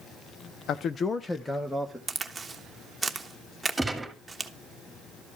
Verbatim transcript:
After George had got it off it,